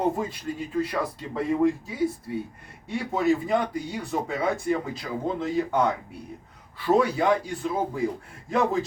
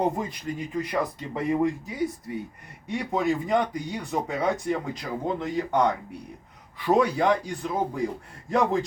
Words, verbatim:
вичленіть участки бойових дій і порівняти їх з операціями Червоної армії. Що я і зробив. Я